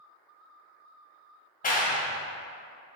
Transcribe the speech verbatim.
(no speech)